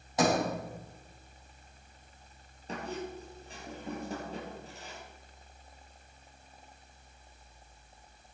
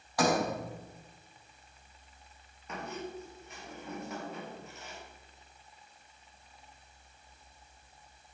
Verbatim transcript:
(no speech)